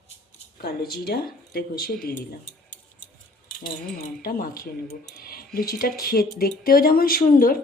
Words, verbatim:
কালো জিরাতে ঘষিয়ে দিয়ে দিলাম। এবার নানটা মাখিয়ে নেব। লুচিটা খেতে দেখতেও যেমন সুন্দর